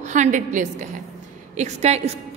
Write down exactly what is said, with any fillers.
Hundred place का है। इसका